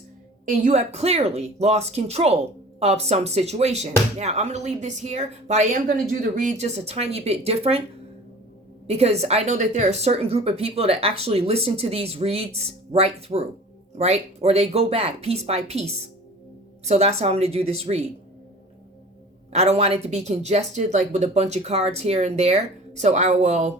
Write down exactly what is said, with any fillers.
and you have clearly lost control of some situation. Now, I'm going to leave this here, but I am going to do the read just a tiny bit different, because I know that there are a certain group of people that actually listen to these reads right through, right? Or they go back piece by piece. So that's how I'm going to do this read. I don't want it to be congested, like with a bunch of cards here and there. So I will